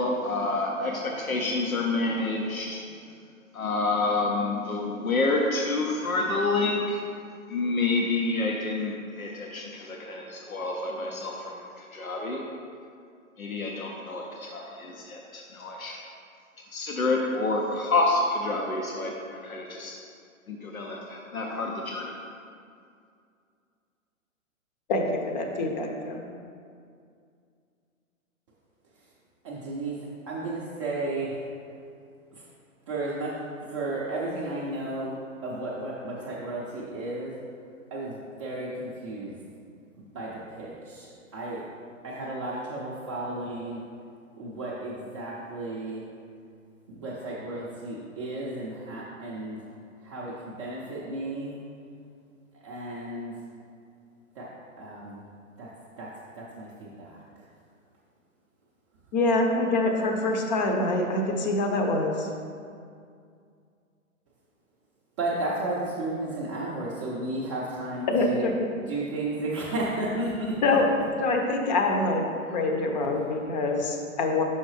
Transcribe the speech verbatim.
uh, expectations are managed. Um, the where to for the link, maybe I didn't pay attention because I kind of disqualified myself from Kajabi. Maybe I don't know what Kajabi is yet to know I should consider it, or cost Kajabi, so I, I kind of just didn't go down that that part of the journey. Thank you for that feedback, Joe. And Denise, I'm gonna say, for as much for everything I know of what, what website royalty is, I was very confused by the pitch. I I had a lot of trouble following what exactly website royalty is and how and how it can benefit me, and that um, that's that's that's my feedback. Yeah, I get it for the first time. I, I could see how that was. But that's our experience in hours, so we have time to do things again. so, so I think Adeline framed it wrong because at one